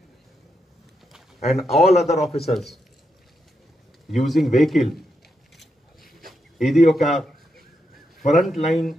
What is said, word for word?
and all other officers using vehicle. ఇది ఒక front line